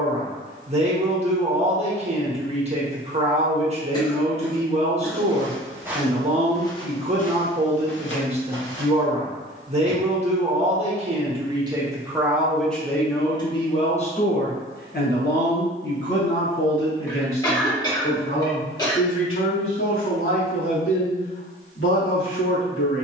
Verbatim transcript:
They will do all they can to retake the corral, which they know to be well stored, and alone he could not hold it against them. You are right. They will do all they can to retake the corral, which they know to be well stored, and alone you could not hold it against them. Good fellow, his return to social life will have been but of short duration.